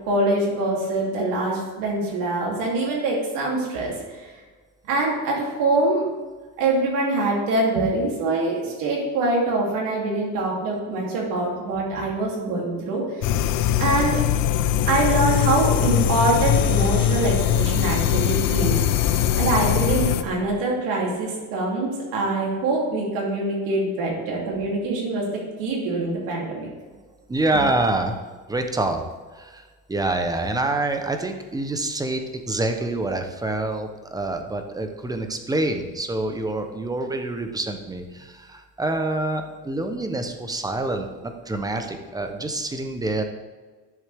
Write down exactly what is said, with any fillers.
college gossip, the last bench laughs, and even the exam stress. And at home, everyone had their worries, so I stayed quite often. I didn't talk to- much about what I was going through, and I learned how important emotional expression actually is. And I think if another crisis comes, I hope we communicate better. Communication was the key during the pandemic. Yeah, great talk. Yeah, yeah, and I, I think you just said exactly what I felt, uh, but uh, couldn't explain. So you are, you already represent me. Uh, loneliness was silent, not dramatic. Uh, just sitting there